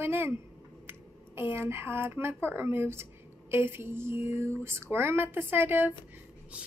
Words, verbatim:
went in and had my port removed. If you squirm at the sight of